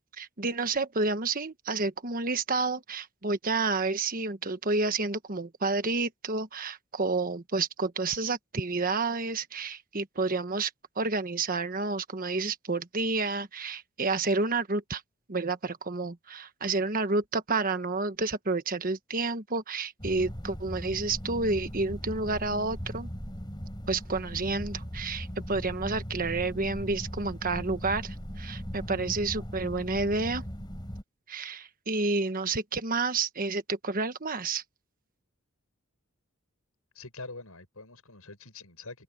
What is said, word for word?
Di, no sé, podríamos sí hacer como un listado. Voy a ver si entonces voy haciendo como un cuadrito con pues con todas estas actividades y podríamos organizarnos, como dices, por día, eh, hacer una ruta, ¿verdad? Para como hacer una ruta para no desaprovechar el tiempo y como dices tú, de ir de un lugar a otro pues conociendo. Eh, podríamos alquilar Airbnb como en cada lugar. Me parece súper buena idea. Y no sé qué más. Eh, ¿se te ocurre algo más? Sí, claro, bueno, ahí podemos conocer Chichén Itzá, que